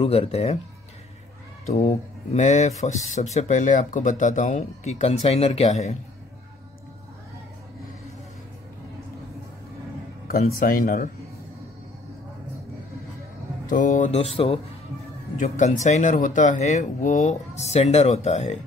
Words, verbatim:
शुरू करते हैं। तो मैं फर्स्ट सबसे पहले आपको बताता हूँ कि कंसाइनर क्या है। कंसाइनर तो दोस्तों जो कंसाइनर होता है वो सेंडर होता है।